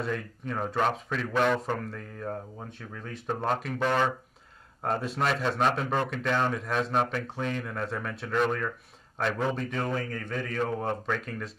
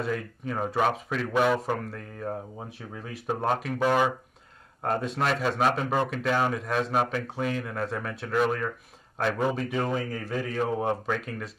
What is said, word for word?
It, you know, drops pretty well from the uh, once you release the locking bar. Uh, this knife has not been broken down. It has not been cleaned, and as I mentioned earlier, I will be doing a video of breaking this